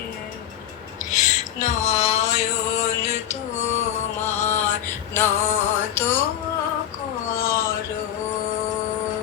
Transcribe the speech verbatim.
নয়ন তোমার নত